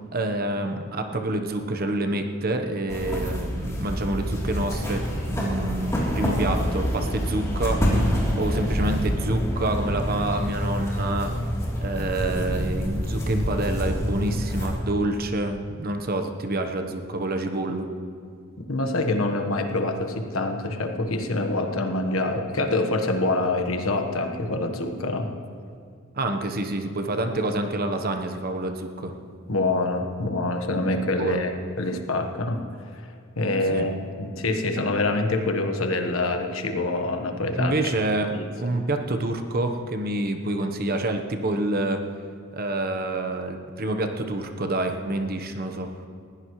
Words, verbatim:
eh, ha proprio le zucche, cioè lui le mette e mangiamo le zucche nostre, primo piatto, pasta e zucca o semplicemente zucca come la fa mia nonna, eh, zucca in padella, è buonissima, dolce, non so se ti piace la zucca con la cipolla. Ma sai che non ne ho mai provato così tanto, cioè pochissime volte l'ho mangiato. Credo forse è buona il risotto anche con la zucca, no? Anche sì, sì, si puoi fare tante cose, anche la lasagna si fa con la zucca. Buono, buono, secondo me quelle, quelle spaccano. Sì. E, sì, sì, sono veramente curioso del, del cibo napoletano. Invece un piatto turco che mi puoi consigliare, cioè il, tipo il, eh, il primo piatto turco, dai, main dish, non lo so.